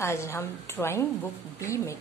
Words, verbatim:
आज हम drawing book B में